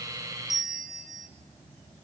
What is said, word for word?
(no speech)